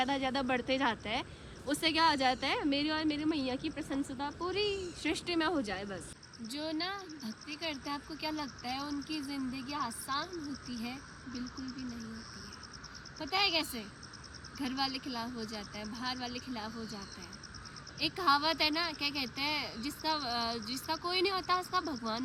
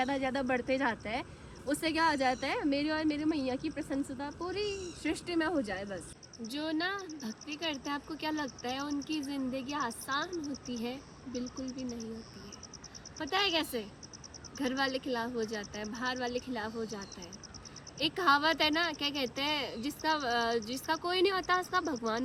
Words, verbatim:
ज़्यादा ज़्यादा बढ़ते जाता है, उससे क्या हो जाता है, मेरी और मेरी मैया की प्रशंसता पूरी सृष्टि में हो जाए बस। जो ना भक्ति करते हैं, आपको क्या लगता है उनकी ज़िंदगी आसान होती है? बिल्कुल भी नहीं होती है। पता है कैसे? घर वाले खिलाफ हो जाता है, बाहर वाले खिलाफ हो जाता है। एक कहावत है ना, क्या कहते हैं, जिसका जिसका कोई नहीं होता उसका भगवान